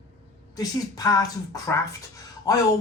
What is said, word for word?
This is part of craft. I always